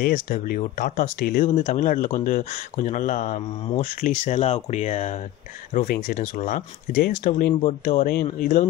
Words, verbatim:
JSW, Tata steel, இது வந்து தமிழ்நாட்டில் கொஞ்சம் கொஞ்சம் நல்லா மோஸ்ட்லி சேல் ஆகக்கூடிய ரூஃபிங் ஷீட்டுன்னு சொல்லலாம். ஜேஎஸ்டபிள்யூன்னு பொறுத்த வரையும் இதில் வந்து